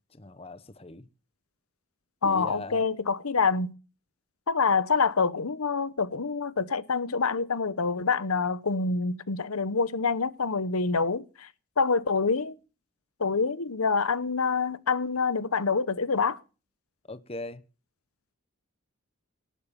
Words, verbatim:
Hoặc là siêu thị Ờ thì ok, à, thì có khi là chắc là chắc là tớ cũng ờ, tớ cũng tớ chạy sang chỗ bạn đi, xong rồi tớ với bạn ờ, cùng cùng chạy vào đấy mua cho nhanh nhá, xong rồi về nấu, xong rồi tối tối giờ ăn ờ, ăn ờ, nếu mà bạn nấu thì tớ sẽ rửa bát. ok.